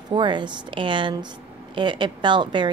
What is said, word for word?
forest, and it, it felt very